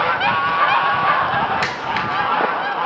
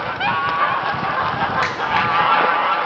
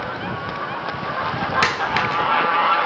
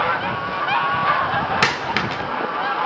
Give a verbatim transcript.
(no speech)